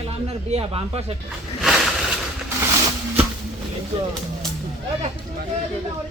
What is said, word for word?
আপনার বিয়া বাম পাশে